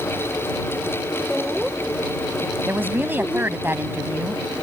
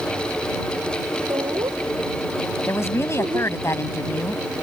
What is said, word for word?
There was really a third at that interview.